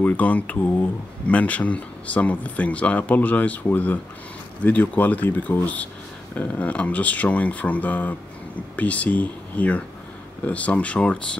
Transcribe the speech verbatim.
We're going to mention some of the things. I apologize for the video quality because uh, I'm just showing from the P C here uh, some shorts